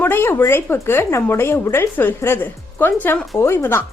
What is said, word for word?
நம்முடைய உழைப்புக்கு நம்முடைய உடல் சொல்கிறது கொஞ்சம் ஓய்வுதான்.